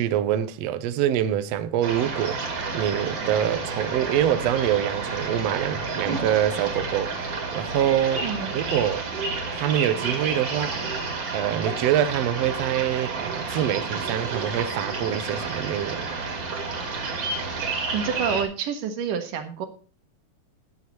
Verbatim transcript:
的问题哦，就是你有没有想过，如果你的宠物，因为我知道你有养宠物嘛，两两个小狗狗，然后如果他们有机会的话，呃，你觉得他们会在呃自媒体上，他们会发布一些什么内容？嗯，这个我确实是有想过。